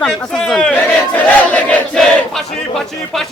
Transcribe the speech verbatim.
আসার জন্য